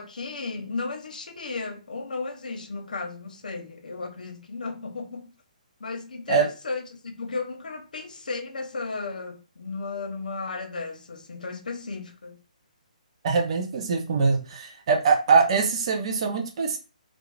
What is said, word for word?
aqui não existiria, ou não existe, no caso, não sei, eu acredito que não. Mas que É, interessante, assim, porque eu nunca pensei nessa, numa, numa área dessa, assim, tão específica. é bem específico mesmo. É, a- a- esse serviço é muito específico.